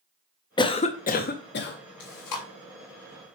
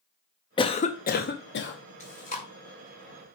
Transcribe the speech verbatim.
(no speech)